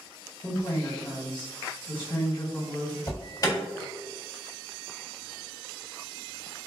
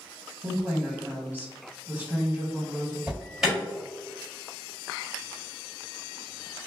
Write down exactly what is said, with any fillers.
complaineth as the stranger from Libya.